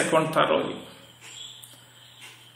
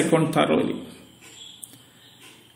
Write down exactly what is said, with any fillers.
found thoroughly.